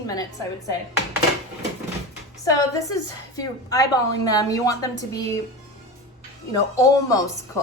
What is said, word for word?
minutes, I would say. So this is, if you're eyeballing them, you want them to be, you know, almost cooked.